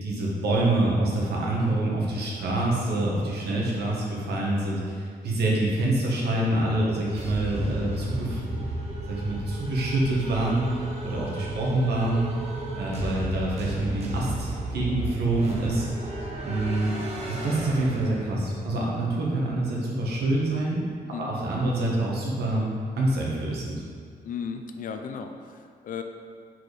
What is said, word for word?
diese Bäume aus der Verankerung auf die Straße, auf die Schnellstraße gefallen sind, wie sehr die Fensterscheiben alle, sage ich mal, äh, zugef sage ich mal, zugeschüttet waren oder auch durchbrochen waren, äh, weil da vielleicht irgendwie 'n Ast gegengeflogen ist. Hm, also das ist auf jeden Fall sehr krass. Also, A Natur kann einerseits super schön sein, aber auf der anderen Seite auch super angsteinflößend. Mhm, ja, genau. Äh